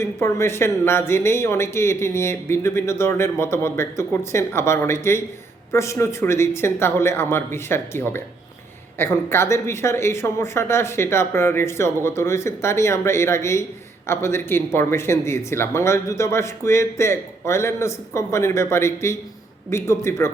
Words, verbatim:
Information না জেনেই অনেকেই এটি নিয়ে ভিন্ন ভিন্ন ধরনের মতামত ব্যক্ত করছেন, আবার অনেকেই প্রশ্ন ছুড়ে দিচ্ছেন তাহলে আমার ভিসার কি হবে। এখন কাদের ভিসার এই সমস্যাটা সেটা আপনারা নিশ্চয়ই অবগত রয়েছেন, তা নিয়ে আমরা এর আগেই আপনাদেরকে ইনফরমেশন দিয়েছিলাম। বাংলাদেশ দূতাবাস কুয়েতে অয়েল অ্যান্ড নাসিব কোম্পানির ব্যাপারে একটি বিজ্ঞপ্তি প্রকাশ